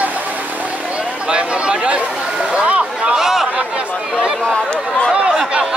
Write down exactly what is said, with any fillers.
Bayang berbadan.